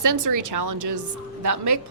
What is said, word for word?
sensory challenges that make